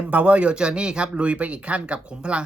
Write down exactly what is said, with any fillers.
Empower Your Journey ครับลุยไปอีกขั้นกับขุมพลัง